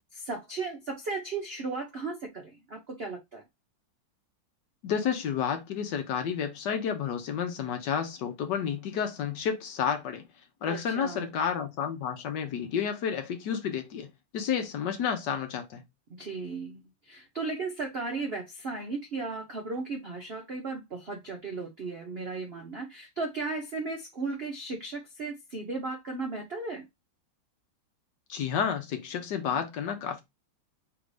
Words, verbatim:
सबसे सबसे अच्छी शुरुआत कहाँ से करें? आपको क्या लगता है? दरअसल शुरुआत के लिए सरकारी वेबसाइट या भरोसेमंद समाचार स्रोतों पर नीति का संक्षिप्त सार पढ़ें। और अक्सर ना अच्छा, सरकार आसान भाषा में वीडियो या फिर एफ भी देती है, जिससे समझना आसान हो जाता है। जी। तो लेकिन सरकारी वेबसाइट या खबरों की भाषा कई बार बहुत जटिल होती है, मेरा ये मानना है। तो क्या ऐसे में स्कूल के शिक्षक से सीधे बात करना बेहतर है? जी हाँ, शिक्षक से बात करना काफी